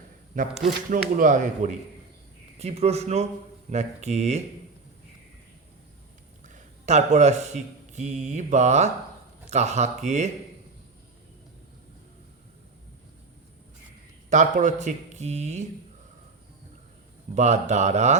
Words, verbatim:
না প্রশ্নগুলো আগে করি। কি প্রশ্ন? না কে, তারপর আসি কি বা কাহাকে, তারপর হচ্ছে কি বা দ্বারা,